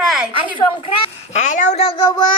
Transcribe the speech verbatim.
Hey, and some crap. Hello, Doggo.